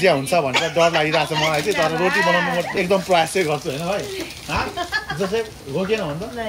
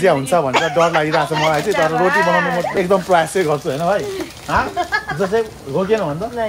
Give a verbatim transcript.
ज्या हुन्छ भनेर डर लागिरहेछ मलाई चाहिँ तर रोटी बनाउनु म एकदम प्रयास चाहिँ गर्छु हैन भाइ हा जस्तै रोकेन भन्छ